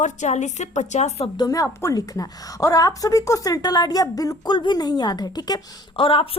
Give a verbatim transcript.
और चालीस से पचास शब्दों में आपको लिखना है। और आप सभी को सेंट्रल आइडिया बिल्कुल भी नहीं याद है, ठीक है। और आप